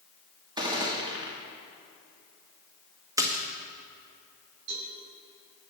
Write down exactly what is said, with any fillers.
(no speech)